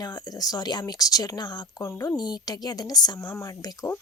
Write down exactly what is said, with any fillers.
ಸಾರಿ ಆ ಮಿಕ್ಸ್ಚರ್ನ ಹಾಕ್ಕೊಂಡು ನೀಟಾಗಿ ಅದನ್ನು ಸಮ ಮಾಡಬೇಕು.